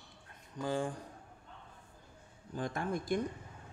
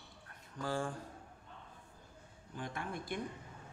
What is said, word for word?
M M tám mươi chín